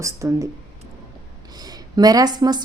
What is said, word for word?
వస్తుంది. మెరాస్మస్